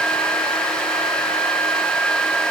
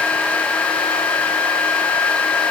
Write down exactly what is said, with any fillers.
(no speech)